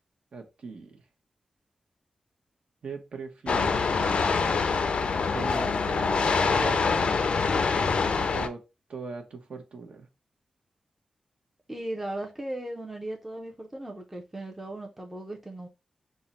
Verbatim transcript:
a ti. ¿Qué prefieres? ¿O toda tu fortuna? Y la verdad es que donaría toda mi fortuna porque al fin y al cabo no tampoco que tengo